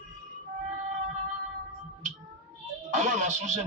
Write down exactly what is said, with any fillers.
আমার মাস্টারমশাই